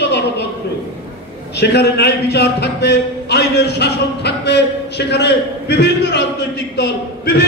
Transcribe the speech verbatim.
গণতন্ত্র, সেখানে ন্যায় বিচার থাকবে, আইনের শাসন থাকবে, সেখানে বিভিন্ন রাজনৈতিক দল বিভিন্ন